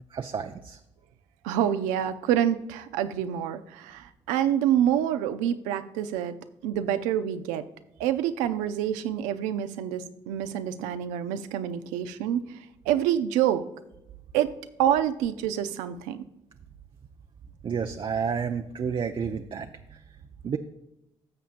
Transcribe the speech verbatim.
a science. Oh, yeah, couldn't agree more. And the more we practice it, the better we get. Every conversation, every misunderst- misunderstanding or miscommunication, every joke, it all teaches us something. Yes, I am truly agree with that.